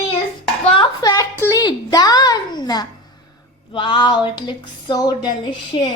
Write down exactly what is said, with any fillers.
is perfectly done. Wow, it looks so delicious.